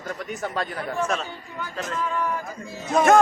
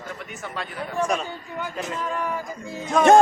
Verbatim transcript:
छत्रपती संभाजीनगर. चला.